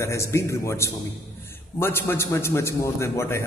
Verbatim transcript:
There has been rewards for me. Much, much, much, much more than what I have.